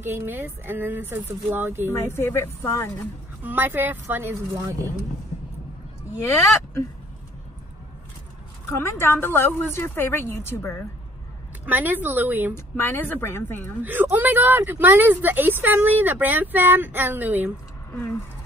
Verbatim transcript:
game is, and then it says vlogging. My favorite fun. My favorite fun is vlogging. Yep. Comment down below who's your favorite YouTuber. Mine is Louie. Mine is the Brand fam. Oh my god! Mine is the Ace family, the Brand fam, and Louie. Mm.